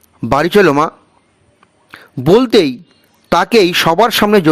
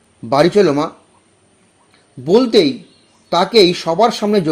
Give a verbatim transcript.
বাড়ি চলো মা বলতেই তাকেই সবার সামনে